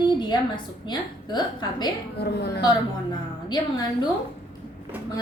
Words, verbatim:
dia masuknya ke K B hormonal. hormonal. Dia mengandung